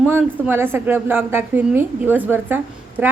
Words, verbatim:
मग तुम्हाला सगळं ब्लॉग दाखवीन मी दिवसभरचा.